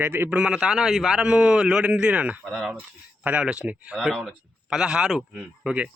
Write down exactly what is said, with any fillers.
అయితే ఇప్పుడు మన తాన ఈ వారము లోడ్ ఎన్ని అన్న? పదహారు వచ్చినాయి. పదహారు పదహారు ఓకే.